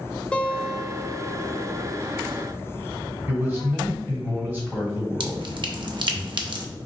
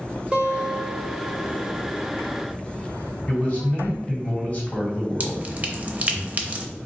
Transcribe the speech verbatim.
It was met in Mona's part of the world.